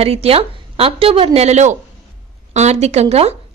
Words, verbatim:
రీత్యా అక్టోబర్ నెలలో ఆర్థికంగా